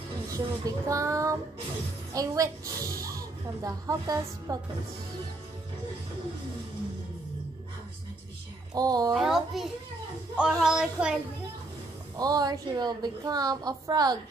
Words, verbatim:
and she will become a witch from the Hocus Pocus. Or, I hope he, or Harley Quinn. Or she will become a frog